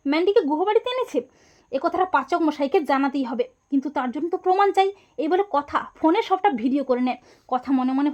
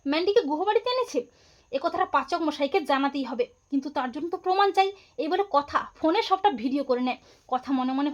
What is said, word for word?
ম্যান্ডিকে গুহবাড়িতে এনেছে, এ কথাটা পাচক মশাইকে জানাতেই হবে, কিন্তু তার জন্য তো প্রমাণ চাই। এই বলে কথা ফোনে সবটা ভিডিও করে নেয়, কথা মনে মনে